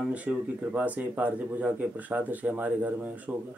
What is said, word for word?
शिव की कृपा से पार्थिव पूजा के प्रसाद से हमारे घर में सुख